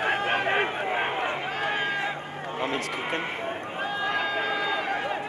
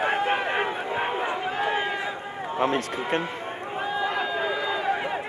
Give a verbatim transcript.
Mommy's cooking.